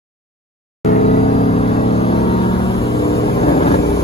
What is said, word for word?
(no speech)